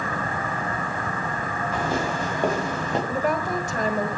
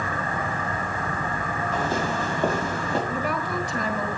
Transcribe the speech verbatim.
What about that time